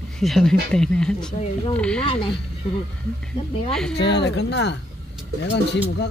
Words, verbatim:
재밌대네. 이거 용 나네. 내가 내가 나 내가 지금 가.